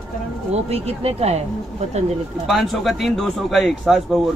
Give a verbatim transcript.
वो पी कितने का है पतंजलि का? पाँच सौ का तीन, दो सौ का एक, सास बहू और